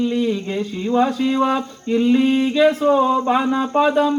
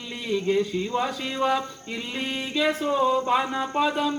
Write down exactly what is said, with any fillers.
ಇಲ್ಲಿಗೆ ಶಿವ ಶಿವ ಇಲ್ಲಿಗೆ ಸೋಬಾನ ಪದಂ